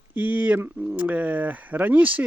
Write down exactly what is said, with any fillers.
І е, раніше